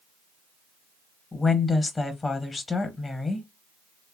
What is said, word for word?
When does thy father start, Mary?